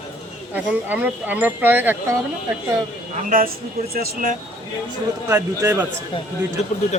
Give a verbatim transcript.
এখন আমরা আমরা প্রায় একটা হবে না একটা আমরা শুরু করেছি আসলে শুরু করতে প্রায় দুটাই বাজছে দুপুর দুটা